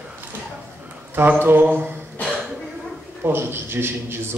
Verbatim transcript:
Tato, pożycz dziesięć złotych.